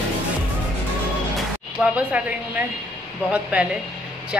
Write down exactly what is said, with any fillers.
वापस आ गई हूँ मैं बहुत पहले।